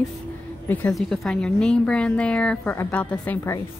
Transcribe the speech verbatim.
because you could find your name brand there for about the same price.